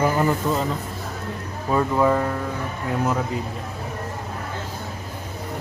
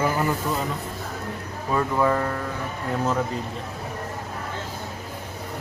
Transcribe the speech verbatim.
Parang ano to, ano? World War memorabilia.